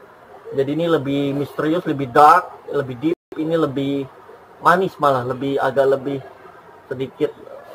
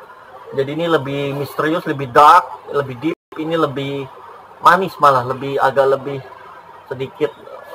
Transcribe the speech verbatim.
Jadi ini lebih misterius, lebih dark, lebih deep. Ini lebih manis malah, lebih agak lebih sedikit